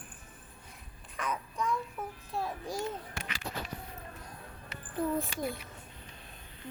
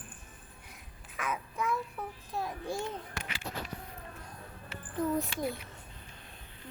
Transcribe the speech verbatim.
ขับได้คุกเจอดิดูสิ